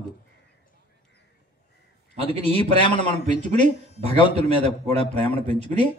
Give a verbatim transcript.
అందుకని ఈ ప్రేమను మనం పెంచుకుని భగవంతుడి మీద కూడా ప్రేమను పెంచుకుని